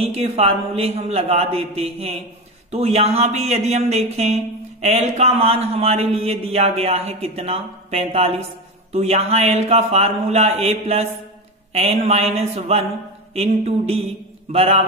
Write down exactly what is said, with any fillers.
के फार्मूले हम लगा देते हैं। तो यहां पे यदि हम देखें L का मान हमारे लिए दिया गया है कितना, पैंतालीस। तो यहाँ L का formula A plus N minus one into D बराबर